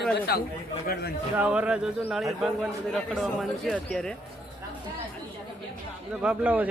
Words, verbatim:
વરરાજ હજુ નાળિયેર ભાંગવાનું બધું રખડવા માંડ્યું છે અત્યારે બાબલાઓ છે.